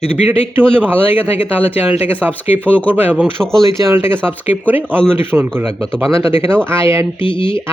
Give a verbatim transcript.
যদি ভিডিওটা একটু হলেও ভালো লাগে থাকে তাহলে চ্যানেলটাকে সাবস্ক্রাইব ফলো করবা এবং সকলেই চ্যানেলটাকে সাবস্ক্রাইব করে অল নোটিফিকেশন অন করে রাখবা। তো বানানটা দেখে নাও, আই এন টি ই